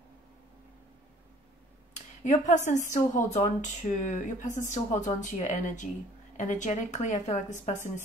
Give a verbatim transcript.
Your person still holds on to, your person still holds on to your energy. Energetically, I feel like this person is